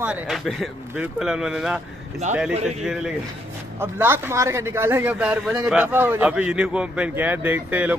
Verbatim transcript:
बिल्कुल उन्होंने ना स्टाइलिश तस्वीरें लेके अब लात मार के निकालेंगे पैर बोलेंगे दफा हो जाए। अभी यूनिफॉर्म पहन के हैं, देखते हैं लोग